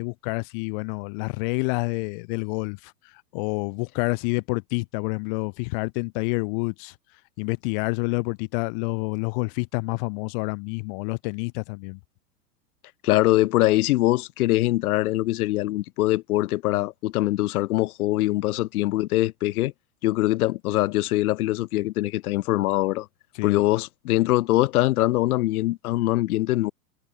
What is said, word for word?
buscar así, bueno, las reglas de- del golf o buscar así deportistas, por ejemplo, fijarte en Tiger Woods, investigar sobre los deportistas, los, los golfistas más famosos ahora mismo o los tenistas también. Claro, de por ahí si vos querés entrar en lo que sería algún tipo de deporte para justamente usar como hobby, un pasatiempo que te despeje, yo creo que, tam- o sea, yo soy de la filosofía que tenés que estar informado, ¿verdad? Porque Sí, vos dentro de todo estás entrando a un ambiente, a un ambiente nuevo.